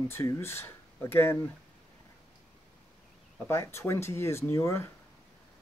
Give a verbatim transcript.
twos, again about twenty years newer,